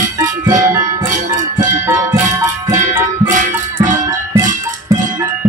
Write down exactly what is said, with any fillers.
(no speech)